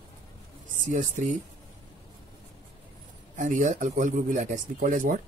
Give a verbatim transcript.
C H three, and here alcohol group will attach. We call as what?